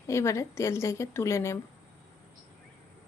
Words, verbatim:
এবারে তেল থেকে তুলে নেব।